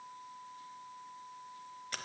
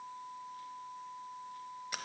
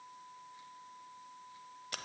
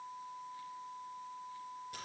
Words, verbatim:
(no speech)